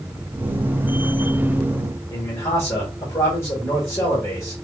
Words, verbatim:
In Minahassa, a province of North Celebes,